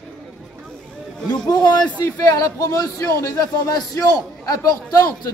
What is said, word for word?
Nous pourrons ainsi faire la promotion des informations importantes